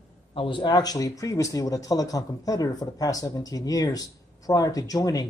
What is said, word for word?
I was actually previously with a telecom competitor for the past seventeen years prior to joining